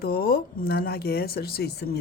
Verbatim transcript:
또 무난하게 쓸 수 있습니다.